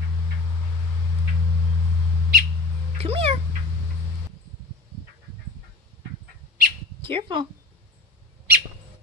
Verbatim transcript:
Come here. Careful.